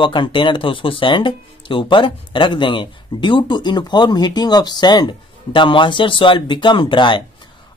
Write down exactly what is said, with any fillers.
Container था उसको sand के ऊपर रख देंगे। Due to uniform heating of sand the moisture soil become dry.